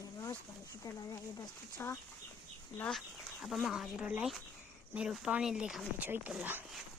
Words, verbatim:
हेर्नुहोस् भनेपछि त्यसलाई यो जस्तो छ ल। अब म हजुरहरूलाई मेरो टनेल देखाउँदैछु है त ल।